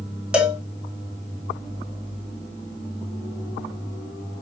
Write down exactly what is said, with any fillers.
(no speech)